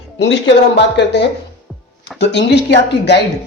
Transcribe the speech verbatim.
English की अगर हम बात करते हैं तो इंग्लिश की आपकी गाइड